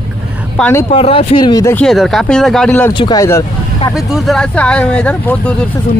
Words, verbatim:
पानी पड़ रहा है फिर भी। देखिए इधर काफी ज्यादा गाड़ी लग चुका है, इधर काफी दूर दराज से आए हुए हैं, इधर बहुत दूर दूर से सुन